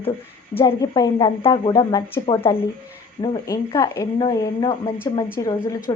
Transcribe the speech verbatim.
జరిగిపోయిందంతా కూడా మర్చిపో తల్లి. నువ్వు ఇంకా ఎన్నో ఎన్నో మంచి మంచి రోజులు చూ